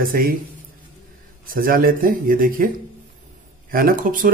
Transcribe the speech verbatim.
ऐसे ही सजा लेते हैं। ये देखिए, है ना खूबसूरत।